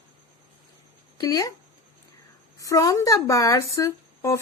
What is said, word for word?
Clear? From the birds of